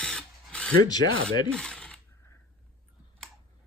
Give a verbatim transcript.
Good job, Eddie.